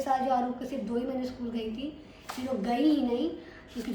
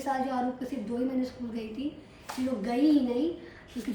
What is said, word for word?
साल जो आरूप के सिर्फ दो ही महीने स्कूल गई थी, लोग गई ही नहीं।